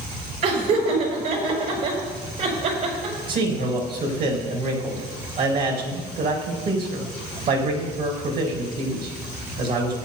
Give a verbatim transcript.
Seeing her look so thin and wrinkled, I imagined that I can please her by drinking her provision teas, as I was